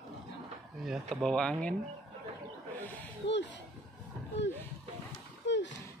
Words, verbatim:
Ya, terbawa angin.